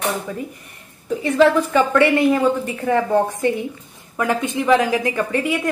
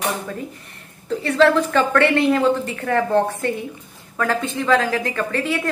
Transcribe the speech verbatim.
ऊपर ही। तो इस बार कुछ कपड़े नहीं है, वो तो दिख रहा है बॉक्स से ही, वरना पिछली बार अंगद ने कपड़े दिए थे